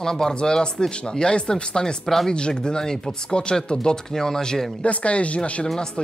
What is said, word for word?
ona bardzo elastyczna. Ja jestem w stanie sprawić, że gdy na niej podskoczę, to dotknie ona ziemi. Deska jeździ na siedemnasto